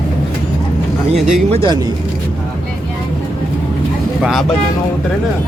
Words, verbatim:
અહીંયા જેવી મજા નહીં. બાબત નો ઉતરે ને.